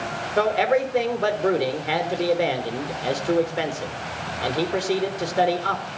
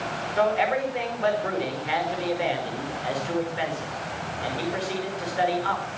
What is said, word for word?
So everything but brooding had to be abandoned as too expensive, and he proceeded to study art.